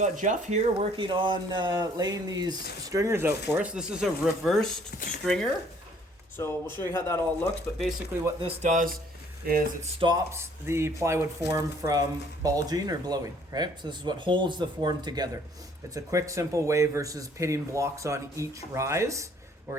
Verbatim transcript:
Got Jeff here working on uh, laying these stringers out for us. This is a reversed stringer, so we'll show you how that all looks, but basically what this does is it stops the plywood form from bulging or blowing, right? So this is what holds the form together. It's a quick, simple way versus pitting blocks on each rise.